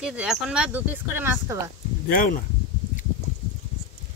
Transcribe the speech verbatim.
কি এখন বা দু পিস করে মাছ খাবা? দাও না।